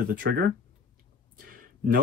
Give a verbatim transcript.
the trigger.